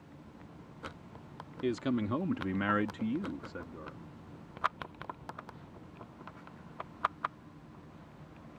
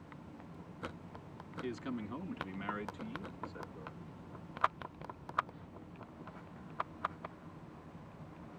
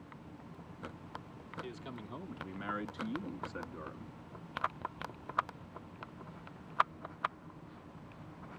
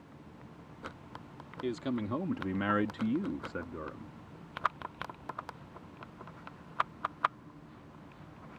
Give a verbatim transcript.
He is coming home to be married to you, said Gorham.